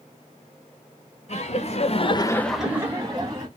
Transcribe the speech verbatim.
(no speech)